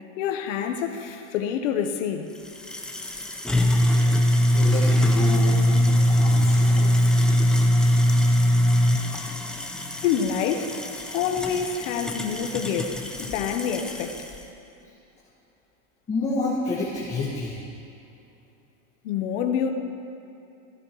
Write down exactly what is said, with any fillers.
Your hands are free to receive. And life always has more to give than we expect. More unpredictability. More beauty.